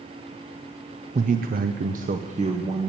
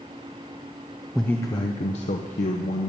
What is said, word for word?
When he dragged himself here one